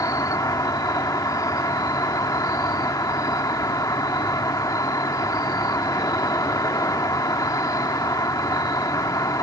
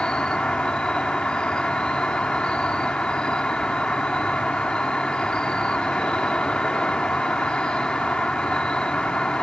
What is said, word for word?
(no speech)